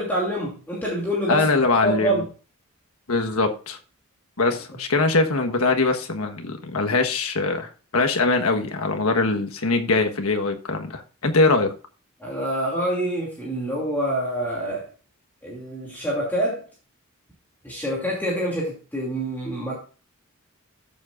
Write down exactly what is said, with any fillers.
بتعلمه، انت اللي بتقول له ده انا اللي صح او بعلمه. غلط. بالظبط. بس عشان كده انا شايف ان البتاعه دي بس مل- ملهاش ملهاش امان قوي على مدار السنين الجايه في الاي اي والكلام ده. انت ايه رايك؟ انا رايي في اللي هو الشبكات الشبكات كده كده مش هتت...